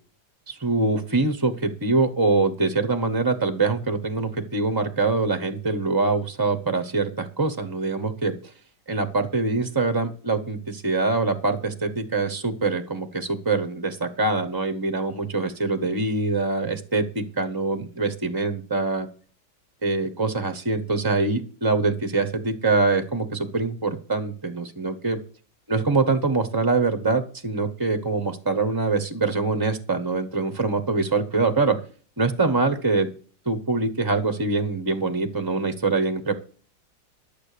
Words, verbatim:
su fin, su objetivo, o de cierta manera, tal vez aunque no tenga un objetivo marcado, la gente lo ha usado para ciertas cosas, ¿no? Digamos que en la parte de Instagram, la autenticidad o la parte estética es súper, como que súper destacada, ¿no? Ahí miramos muchos estilos de vida, estética, ¿no? Vestimenta, eh, cosas así. Entonces ahí la autenticidad estética es como que súper importante, ¿no? Sino que no es como tanto mostrar la verdad, sino que como mostrar una ves- versión honesta, ¿no? Dentro de un formato visual cuidado. Claro, no está mal que tú publiques algo así bien, bien bonito, ¿no? Una historia bien